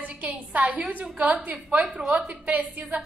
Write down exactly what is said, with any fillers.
de quem saiu de um canto e foi pro outro e precisa